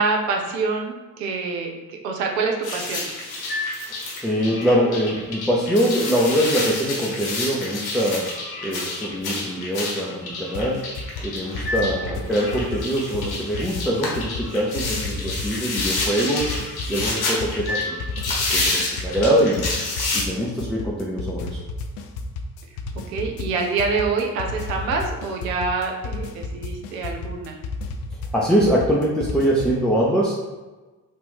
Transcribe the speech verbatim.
La pasión que que, o sea, ¿cuál es tu pasión? Eh, claro, eh, mi pasión, la verdad es la creación de contenido, me gusta eh, subir videos a mi canal, eh, me gusta crear contenido sobre lo que me gusta, ¿no? Que en este caso son los libros, videojuegos y algunos otros temas que, que me agrada y, y me gusta subir contenido sobre eso. Ok, ¿y al día de hoy haces ambas o ya eh, decidiste alguna? Así es, actualmente estoy haciendo ambas.